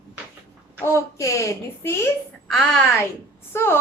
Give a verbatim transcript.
Okay, this is I. So